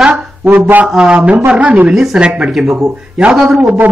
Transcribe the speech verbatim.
ಒಬ್ಬ ಮೆಂಬರ್ ನ ನೀವು ಇಲ್ಲಿ ಸೆಲೆಕ್ಟ್ ಮಾಡ್ಕೋಬೇಕು. ಯಾವ್ದಾದ್ರು ಒಬ್ಬ